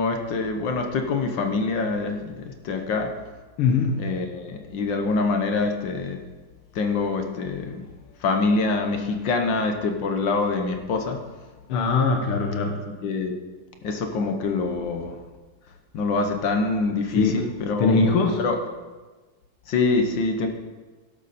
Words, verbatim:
No, este, bueno, estoy con mi familia este, acá Ujú. eh, y de alguna manera este, tengo este, familia mexicana este, por el lado de mi esposa. Ah, claro, claro. Así que eso como que lo, no lo hace tan difícil, Sí. ¿Tienen pero, hijos? pero sí, sí,